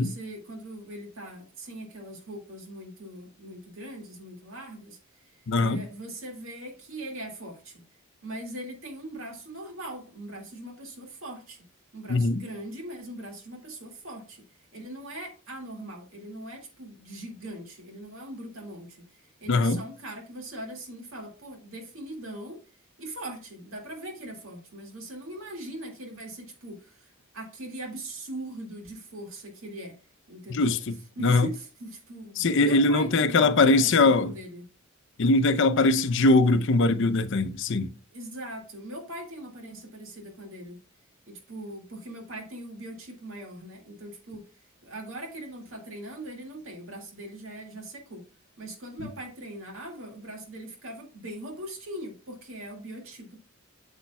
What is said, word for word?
Você, quando ele tá sem aquelas roupas muito, muito grandes, muito largas, é, Aham. você vê que ele é forte. Mas ele tem um braço normal, um braço de uma pessoa forte. Um braço Uhum. grande, mas um braço de uma pessoa forte. Ele não é anormal, ele não é, tipo, gigante, ele não é um brutamonte. Ele é só Aham. um cara que você olha assim e fala, pô, definidão e forte. Dá pra ver que ele é forte, mas você não imagina que ele vai ser, tipo, aquele absurdo de força que ele é, entendeu? Justo. Aham. Tipo, Sim, e- não ele não vai tem aquela vir do aparência. físico dele. Ele não tem aquela aparência de ogro que um bodybuilder tem. Sim. Exato. Meu pai tem uma aparência parecida com a dele. E, tipo, porque meu pai tem o biotipo maior, né? Então, tipo, agora que ele não tá treinando, ele não tem. O braço dele já, é- já secou. Mas quando meu pai treinava, o braço dele ficava bem robustinho, porque é o biotipo.